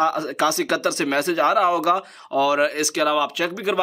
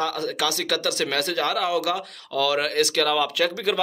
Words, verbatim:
आकाशी Qatar से message आ रहा होगा और इसके अलावा आप चेक भी करवा